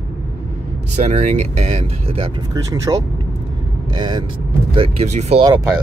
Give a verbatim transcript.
centering and adaptive cruise control, and that gives you full autopilot.